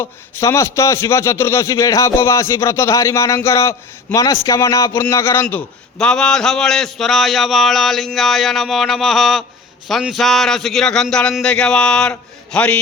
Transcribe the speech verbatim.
समस्त शिव चतुर्दशी बेढ़ापवासी व्रतधारी मानकर मनस्कामना पूर्ण करंतु। बाबा धवलेश्वराय बालालिंगाय नमो नमः। संसार सुखी रखंतु आनंद के वार हरि।